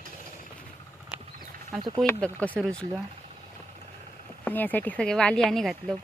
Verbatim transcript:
आमचं कोळीत बघा कसं रुजलं आणि यासाठी सगळे वाली आणि घातलं